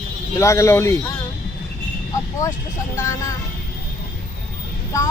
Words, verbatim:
मिला के लौली और पोस्ट संदाना।